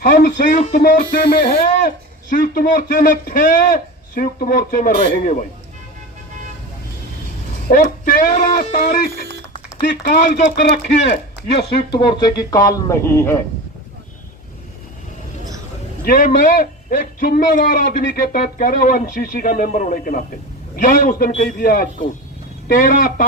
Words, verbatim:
हम संयुक्त मोर्चे में हैं, संयुक्त मोर्चे में थे, संयुक्त मोर्चे में रहेंगे भाई। और तेरह तारीख की काल जो कर रखी है ये संयुक्त मोर्चे की काल नहीं है। ये मैं एक जिम्मेदार आदमी के तहत कह रहा हूं, एनसीसी का मेंबर होने के नाते। यह उस दिन कही थी, आज को तेरह